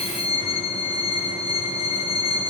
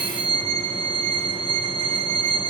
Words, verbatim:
(no speech)